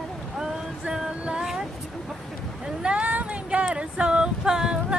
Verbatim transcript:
Oh, the light, and now we got it so far.